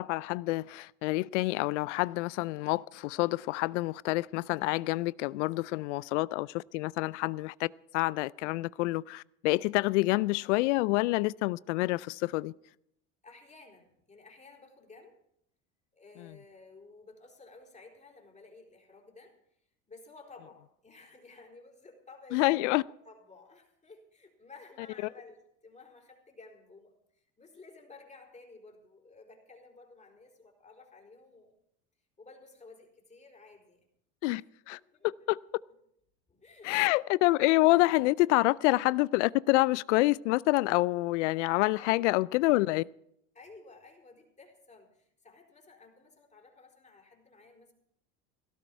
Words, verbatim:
على حد غريب تاني أو لو حد مثلًا موقف وصادف وحد مختلف مثلًا قاعد جنبِك برضه في المواصلات أو شُفتِ مثلًا حد محتاج مساعدة الكلام ده كله، بقيتِ تاخدي جنب شوية والّا لسه مستمرة في الصفة دي؟ أحيانًا، يعني أحيانًا باخد جنب إمم، آآ وباتأثّر أوي ساعتها لمّا بالاقي الإحراج ده، بس هو إمم، طبع إمم. يعني بُصّي الطبع ده أيوه، طبع مهما أيوه. عملت، مهما خدت جنب وم بُصّي لازم بارجع تاني برضه، باتكلّم برضه مع الناس وباتعرّف عليهم و وبالبس خوازيق كتير عادي يعني. طب إيه واضح إن أنتِ اتعرّفتِ على حد وفي الآخر طلع مش كويس مثلًا أو يعني عمل حاجة أو كده والّا إيه؟ أيوه، أيوه دي بتحصل، ساعات مثلًا أكون مثلًا متعرّفة مثلًا على حد معايا مثلًا